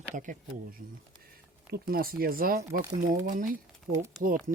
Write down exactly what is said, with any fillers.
так як положено. Тут у нас є завакуумований, плотний